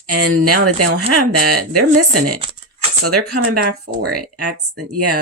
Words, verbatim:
And now that they don't have that, they're missing it. So they're coming back for it. Yeah.